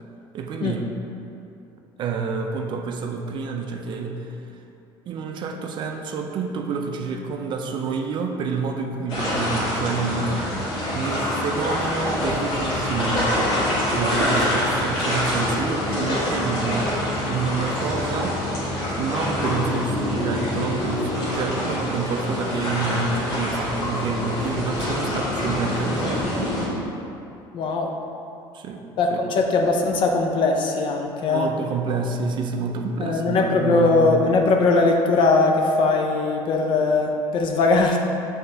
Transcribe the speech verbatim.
E Mh. quindi, eh, appunto, questa dottrina dice che in un certo senso tutto quello che ci circonda sono io per il modo in cui mi percepisco, cioè non non è un fenomeno o un infinito, ma è una sensazione, una cosa non per il significato, non per qualcosa che è una sostanza. Wow. Sì, Beh, sì. concetti abbastanza complessi anche, eh. Molto complessi, sì, sì, molto complessi. Eh, non è proprio, non è proprio la lettura che fai per, per svagarti.